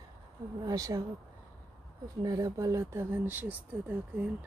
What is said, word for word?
আশা আপনারা ভালো থাকেন, সুস্থ থাকেন।